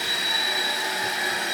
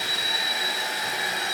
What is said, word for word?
(no speech)